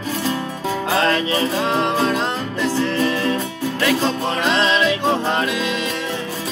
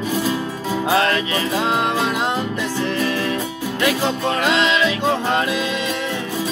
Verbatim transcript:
llegaban antes de incorporar y cojaré.